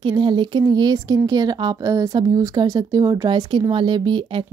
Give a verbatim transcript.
skin है, लेकिन ये स्किन केयर आप आ, सब यूज़ कर सकते हो, ड्राई स्किन वाले भी,